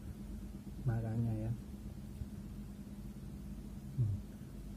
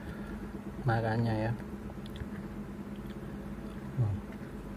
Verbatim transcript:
Makanya ya.